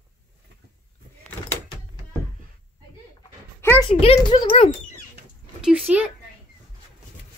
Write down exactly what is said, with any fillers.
Harrison, get into the room. Do you see it?